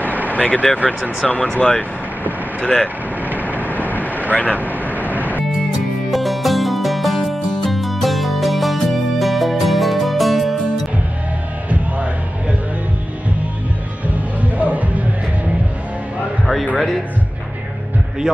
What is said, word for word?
make a difference in someone's life today, right now. Are you ready?